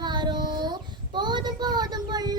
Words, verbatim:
போதும் போதும்